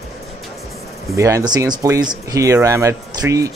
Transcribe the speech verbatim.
Behind the scenes, please. Here I am at three